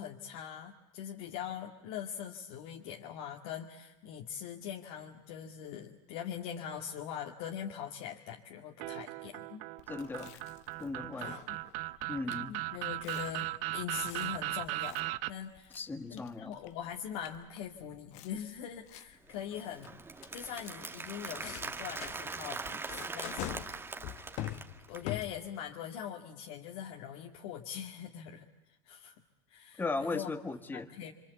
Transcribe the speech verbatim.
很差，就是比较垃圾食物一点的话，跟你吃健康就是比较偏健康的食物的话，隔天跑起来的感觉会不太一样。真的，真的会。嗯，因为我觉得饮食很重要，但是很重要。我我还是蛮佩服你，就是可以很，就算你已经有习惯了之后，但是我觉得也是蛮多的。像我以前就是很容易破戒的人。对啊，我也是会破戒。